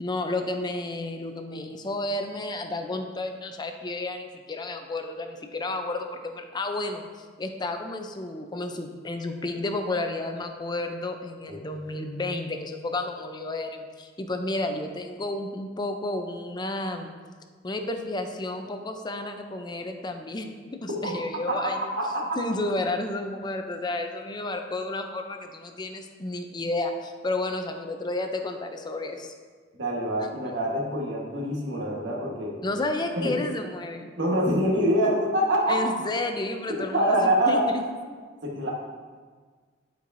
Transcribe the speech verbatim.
No, lo que me, lo que me hizo verme Attack on Titan, sabes que yo ya ni siquiera me acuerdo, o sea, ni siquiera me acuerdo porque, me, ah, bueno, estaba como en su, como en su, en su peak de popularidad, me acuerdo, en el dos mil veinte, que eso fue cuando murió Eren. Y pues mira, yo tengo un poco una, una hiperfijación un poco sana con Eren también, o sea, yo llevo años sin superar su muerte, o sea, eso a mí me marcó de una forma que tú no tienes ni idea. Pero bueno, Samir, otro día te contaré sobre eso. Dale, va, y me acabas de spoilear durísimo, la verdad, porque No sabía que Eren se muere. no, no tenía ni idea. En serio, pero todo el mundo se muere. Sé que la